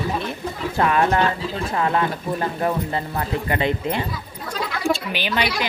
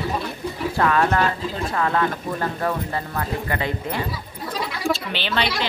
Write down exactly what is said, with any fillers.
చాలా అంటే చాలా అనుకూలంగా ఉందన్నమాట ఇక్కడైతే. మేమైతే